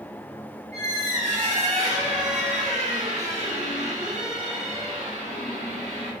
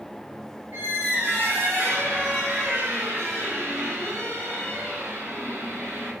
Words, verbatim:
(no speech)